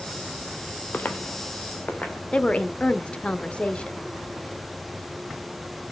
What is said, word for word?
They were in earnest conversation.